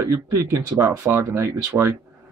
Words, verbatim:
You'll peak into about five and eight this way.